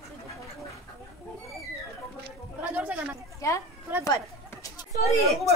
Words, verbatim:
थोड़ा जोर से गाना क्या? थोड़ा जोर। सॉरी।